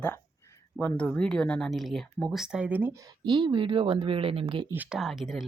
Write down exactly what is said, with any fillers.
ಒಂದು ವಿಡಿಯೋನ ನಾನು ಇಲ್ಲಿಗೆ ಮುಗಿಸ್ತಾ ಇದ್ದೀನಿ. ಈ ವಿಡಿಯೋ ಒಂದು ವೇಳೆ ನಿಮಗೆ ಇಷ್ಟ ಆಗಿದ್ರೆ